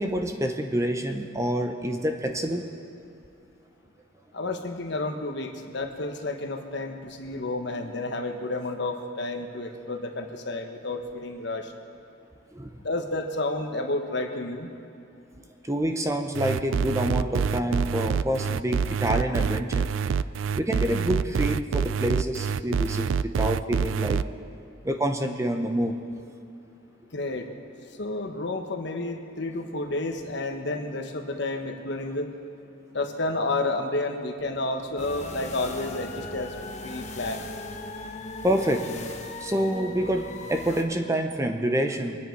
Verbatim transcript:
About a specific duration, or is that flexible? I was thinking around two weeks. That feels like enough time to see Rome and then have a good amount of time to explore the countryside without feeling rushed. Does that sound about right to you? Two weeks sounds like a good amount of time for a first big Italian adventure. We can get a good feel for the places we visit without feeling like we're constantly on the move. Great. So Rome for maybe three to four days, and then rest of the time exploring the Tuscan or Umbrian. We can also, like always, adjust as we plan. Perfect. So we got a potential time frame, duration.